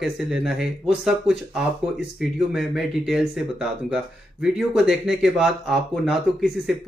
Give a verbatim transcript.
कैसे लेना है वो सब कुछ आपको इस वीडियो में मैं डिटेल से बता दूंगा। वीडियो को देखने के बाद आपको ना तो किसी से